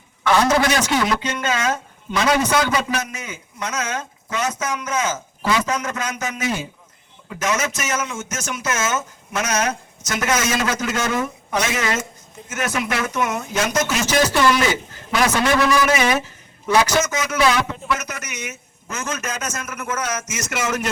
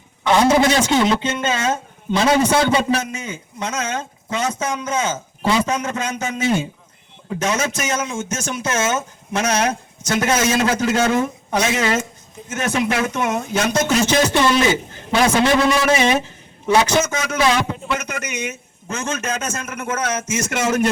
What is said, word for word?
ఆంధ్రప్రదేశ్కి ముఖ్యంగా మన విశాఖపట్నాన్ని మన కోస్తాంధ్ర కోస్తాంధ్ర ప్రాంతాన్ని డెవలప్ చేయాలన్న ఉద్దేశంతో మన చింతకాయల అయ్యన్న పాత్రుడు గారు అలాగే తెలుగుదేశం ప్రభుత్వం ఎంతో కృషి చేస్తూ ఉంది. మన సమీపంలోనే లక్షల కోట్ల పెట్టుబడితోటి గూగుల్ డేటా సెంటర్ని కూడా తీసుకురావడం